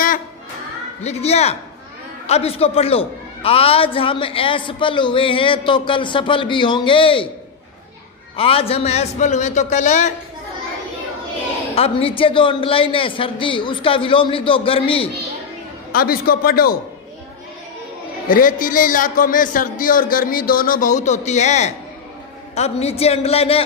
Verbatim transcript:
लिख दिया। अब इसको पढ़ लो। आज हम असफल हुए हैं तो कल सफल भी होंगे। आज हम असफल हुए तो कल है। अब नीचे जो अंडरलाइन है सर्दी, उसका विलोम लिख दो गर्मी। अब इसको पढ़ो। रेतीले इलाकों में सर्दी और गर्मी दोनों बहुत होती है। अब नीचे अंडरलाइन है